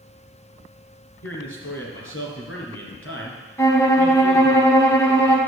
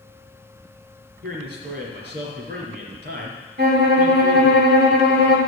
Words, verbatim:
Hearing this story of myself diverted me at the time.